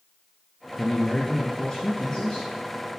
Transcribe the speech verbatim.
Any American or Portuguese answers?